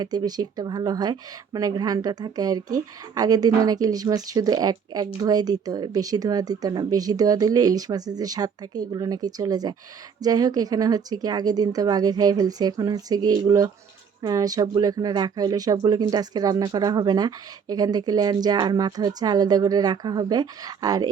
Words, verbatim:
খেতে বেশি একটা ভালো হয়, মানে ঘ্রাণটা থাকে আর কি। আগের দিনে নাকি ইলিশ মাছ শুধু এক এক ধোয়াই দিত, বেশি ধোয়া দিত না। বেশি ধোয়া দিলে ইলিশ মাছের যে স্বাদ থাকে এগুলো নাকি চলে যায়। যাই হোক, এখানে হচ্ছে কি আগের দিন তো আগে খেয়ে ফেলছে, এখন হচ্ছে কি এগুলো সবগুলো এখানে রাখা হলো। সবগুলো কিন্তু আজকে রান্না করা হবে না, এখান থেকে ল্যাঞ্জা আর মাথা হচ্ছে আলাদা করে রাখা হবে। আর